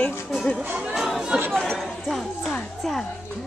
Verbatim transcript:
자, 자, 자, 자.